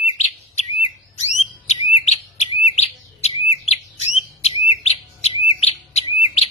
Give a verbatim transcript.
(no speech)